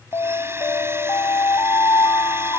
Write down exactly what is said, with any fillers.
(no speech)